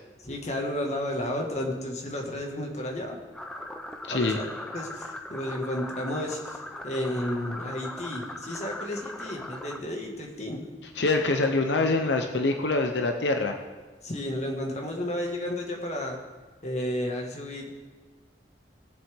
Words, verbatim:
Si es que ahora uno al lado de la otra, entonces la otra vez fuimos por allá. Sí. Y nos encontramos en Haití. ¿Sí sabes cuál es Haití? El de dedito, el team. Sí, el que salió una vez en las películas de la Tierra. Sí, nos lo encontramos una vez llegando ya para eh, al subir.